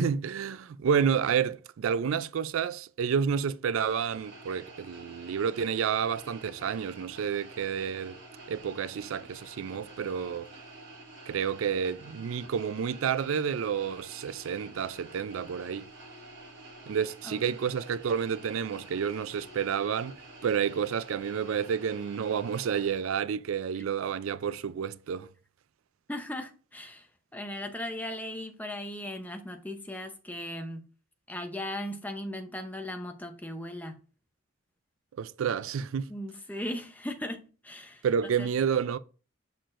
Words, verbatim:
Bueno, a ver, de algunas cosas ellos no se esperaban, porque el libro tiene ya bastantes años, no sé de qué época es Isaac Asimov, pero creo que ni como muy tarde de los sesenta, setenta por ahí. Entonces, sí que hay Ok. cosas que actualmente tenemos que ellos no se esperaban, pero hay cosas que a mí me parece que no vamos a llegar y que ahí lo daban ya por supuesto. Bueno, el otro día leí por ahí en las noticias que mm, allá están inventando la moto que vuela. Ostras, Mm, sí. pero O qué sea, miedo, ¿no?